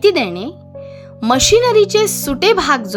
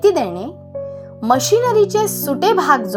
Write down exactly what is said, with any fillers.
देणे, मशिनरीचे सुटे भाग